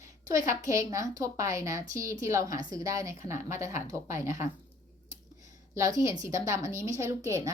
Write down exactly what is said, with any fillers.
ถ้วยคัพเค้กนะทั่วไปนะที่ที่เราหาซื้อได้ในขนาดมาตรฐานทั่วไปนะคะแล้วที่เห็นสีดำๆอันนี้ไม่ใช่ลูกเกดนะ